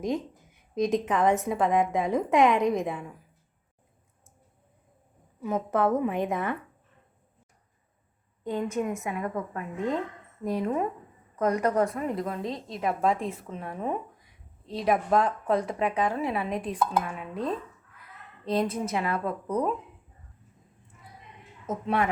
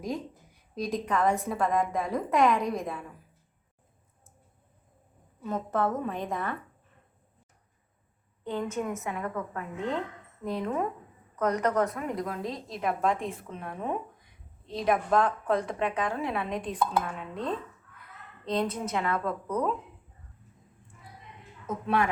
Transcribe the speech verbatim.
వీటికి కావాల్సిన పదార్థాలు, తయారీ విధానం. ముప్పావు మైదా, ఏంచిన శనగపప్పు అండి. నేను కొలత కోసం ఇదిగోండి ఈ డబ్బా తీసుకున్నాను. ఈ డబ్బా కొలత ప్రకారం నేను అన్నీ తీసుకున్నానండి. ఏంచిన శనగపప్పు, ఉప్మా